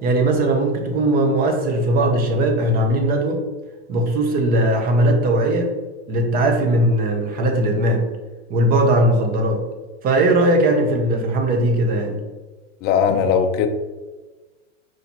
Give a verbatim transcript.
يعني مثلا ممكن تكون م- مؤثر في بعض الشباب. احنا عاملين ندوة بخصوص ال- حملات توعية للتعافي من من حالات الإدمان والبعد عن المخدرات. فايه رأيك يعني في ال- في الحملة دي كده يعني؟ لا انا لو كده